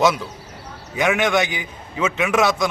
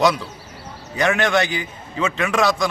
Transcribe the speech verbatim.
ಒಂದು. ಎರಡನೇದಾಗಿ ಇವತ್ತು ಟೆಂಡರ್ ಆತ